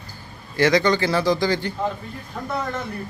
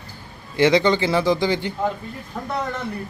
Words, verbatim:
ਇਹਦੇ ਕੋਲ ਕਿੰਨਾ ਦੁੱਧ ਵੀਰ ਜੀ? ਆਰਪੀ ਜੀ ਠੰਡਾ ਜਿਹੜਾ ਲੀਟਰ